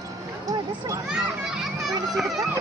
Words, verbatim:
Boy, this one. We're going to see the